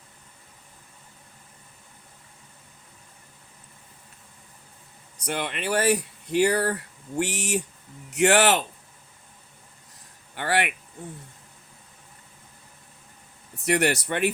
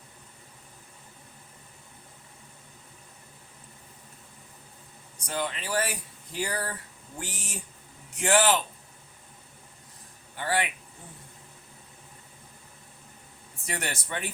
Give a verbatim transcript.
So anyway, here we go. All right. Let's do this. Ready?